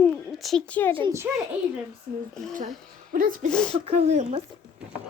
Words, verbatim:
Çekiyorum. Şimdi şöyle eğilir misiniz lütfen? Burası bizim sokağımız.